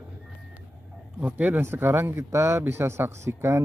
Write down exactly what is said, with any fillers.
Oke, dan sekarang kita bisa saksikan